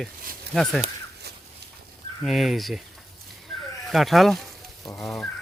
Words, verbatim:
ঠিক আছে এই যে কাঁঠাল